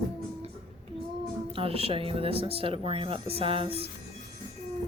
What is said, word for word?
I'll just show you with this instead of worrying about the size.